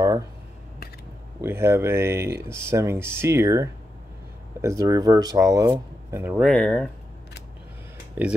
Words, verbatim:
We have a semi-seer as the reverse hollow, and the rare is